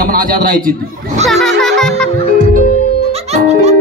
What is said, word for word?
మన ఆ జాతర ఇచ్చింది.